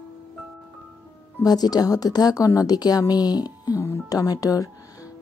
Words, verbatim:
ভাজিটা হতে থাক, অন্যদিকে আমি টমেটোর